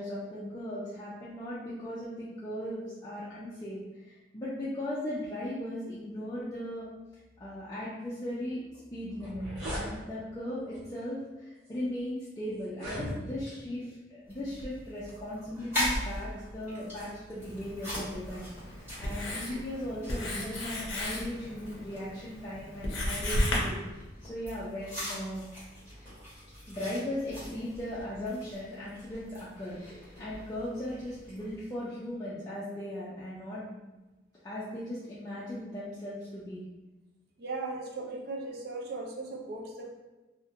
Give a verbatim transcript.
of the curves happen not because of the curves are unsafe, but because the drivers ignore the uh, adversary speed limits and the curve itself remains stable. I guess this shift this shift responsibly backs the backs the behavior from design. And engineers also recognize average human reaction time and average speed. So yeah, when uh, drivers exceed the assumption, accidents occur, and curves are just built for humans as they are, and not as they just imagine themselves to be. Yeah, historical research also supports the